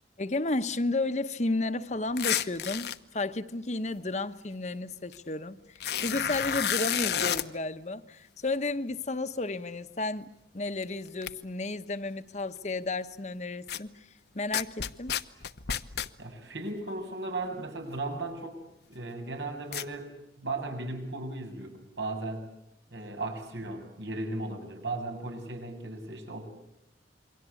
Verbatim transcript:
Egemen, şimdi öyle filmlere falan bakıyordum. Fark ettim ki yine dram filmlerini seçiyorum. Bugün sadece dram izliyorum galiba. Sonra dedim bir sana sorayım, hani sen neleri izliyorsun, ne izlememi tavsiye edersin, önerirsin. Merak ettim. Ya film konusunda ben mesela dramdan çok e, genelde böyle bazen bilim kurgu izliyorum. Bazen e, aksiyon, gerilim olabilir. Bazen polisiye denk gelirse işte o.